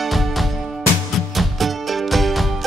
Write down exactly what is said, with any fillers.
(no speech)